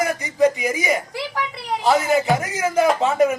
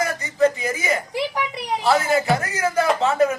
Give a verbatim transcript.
தீப்பற்றி எரிய அதிலே கருகிறந்த பாண்டவன்